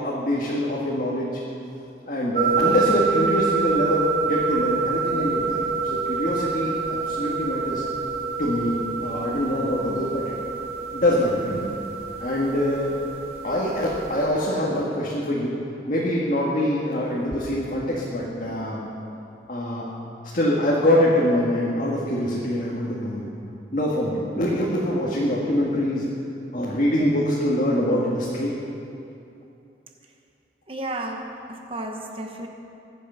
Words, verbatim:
foundation of your knowledge. And uh, unless you are curious, you will never get to learn anything in your life. So curiosity absolutely matters to me. Uh, I don't know about others, but it does matter. And uh, I have, I also have one question for you. Maybe it not be uh, into the same context, but uh, uh, still I've got it in my mind out of curiosity, and I want to know you. Know from you. Do you prefer watching documentaries or reading books to learn about history? Yeah, of course, definitely.